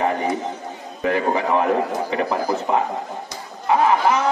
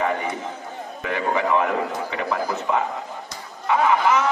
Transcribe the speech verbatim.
kali dilakukan awal ke depan Puspa. Ah,